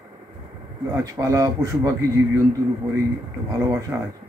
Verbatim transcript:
গাছপালা পশু পাখি জীবজন্তুর উপরেই একটা ভালোবাসা আছে।